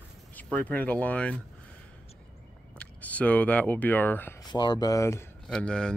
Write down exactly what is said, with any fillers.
spray painted a line. So that will be our flower bed, and then